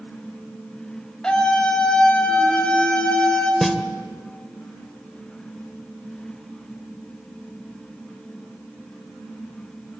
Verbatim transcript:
(no speech)